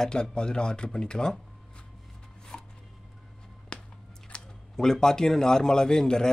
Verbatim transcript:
Catalogue பார்த்துட்டு order பண்ணிக்கலாம். உங்களுக்கு பார்த்தீங்கன்னா நார்மலாகவே இந்த